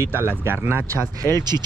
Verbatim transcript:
las garnachas, el chicharrón,